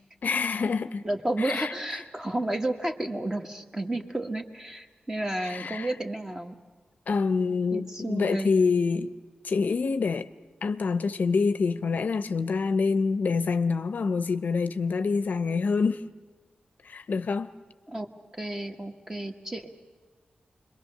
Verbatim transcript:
Đợt hôm bữa có mấy du khách bị ngộ độc bánh mì phượng ấy, nên là không biết thế nào. Ừm, Hên vậy xui. thì chị nghĩ để an toàn cho chuyến đi thì có lẽ là chúng ta nên để dành nó vào một dịp nào đấy chúng ta đi dài ngày hơn, được không? Ok, ok chị.